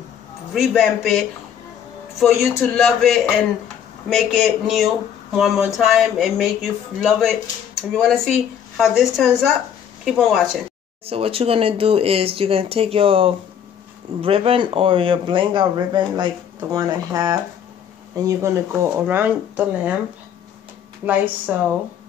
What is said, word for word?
revamp it for you to love it and make it new one more time and make you love it. If you want to see how this turns out, keep on watching. So what you're going to do is you're going to take your ribbon or your bling out ribbon like the one I have, and you're going to go around the lamp like so.